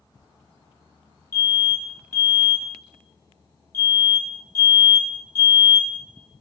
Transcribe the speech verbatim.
(no speech)